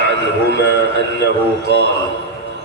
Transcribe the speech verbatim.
عنهما أنه قال